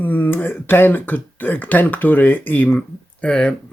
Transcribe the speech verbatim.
ten, ten który im